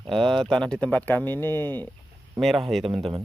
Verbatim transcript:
Uh, tanah di tempat kami ini merah ya teman-teman.